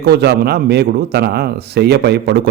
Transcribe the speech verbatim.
వేకువజామున మేఘుడు తన శయ్యపై పడుకొని